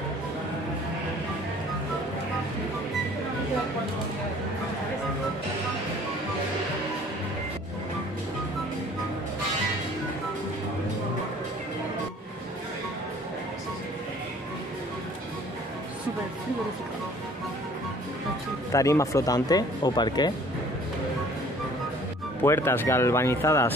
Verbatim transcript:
Súper frigorífico. Tarima flotante, ¿o para qué? Puertas galvanizadas